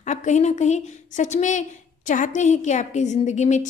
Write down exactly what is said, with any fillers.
आप कहीं ना कहीं सच में चाहते हैं कि आपकी ज़िंदगी में